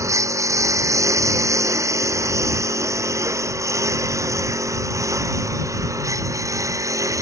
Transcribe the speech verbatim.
(no speech)